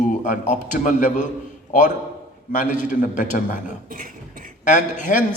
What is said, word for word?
an optimal level or manage it in a better manner. And hence,